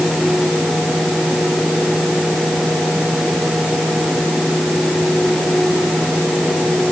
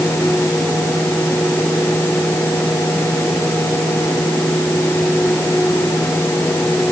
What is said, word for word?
(no speech)